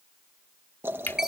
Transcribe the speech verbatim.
(no speech)